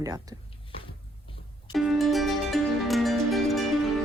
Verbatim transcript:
гуляти.